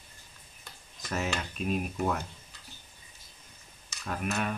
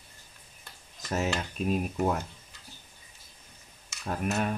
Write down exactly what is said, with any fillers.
Saya yakin ini kuat karena